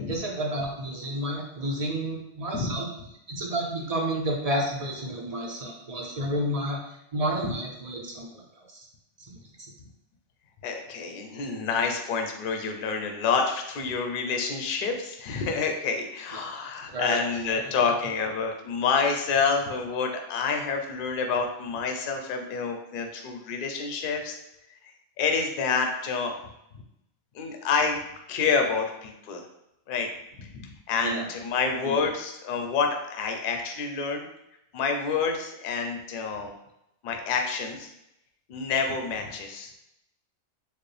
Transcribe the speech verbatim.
Just about losing my losing myself. It's about becoming the best version of myself while sharing my my life with someone else. So that's it. Okay, nice points, bro. You learned a lot through your relationships. Okay, Right. and uh, talking about myself, uh, what I have learned about myself, uh, you know, you know, through relationships, it is that uh, mm, I care about people, right? And Yeah. my Mm. words, uh, what I actually learned, my words and uh, my actions never matches,